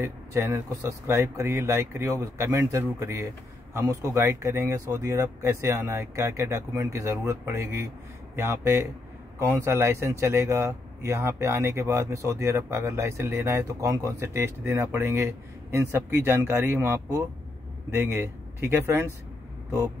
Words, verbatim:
Channel को subscribe करिए, like करिए और कमेंट ज़रूर करिए। हम उसको गाइड करेंगे सऊदी अरब कैसे आना है, क्या क्या डॉक्यूमेंट की ज़रूरत पड़ेगी, यहाँ पे कौन सा लाइसेंस चलेगा, यहाँ पे आने के बाद में सऊदी अरब का अगर लाइसेंस लेना है तो कौन कौन से टेस्ट देना पड़ेंगे, इन सब की जानकारी हम आपको देंगे। ठीक है फ्रेंड्स, तो